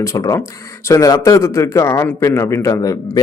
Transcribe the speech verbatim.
சொல்கிறோம். ஸோ இந்த ரத்த அழுத்தத்திற்கு ஆண் பெண் அப்படின்ற அந்த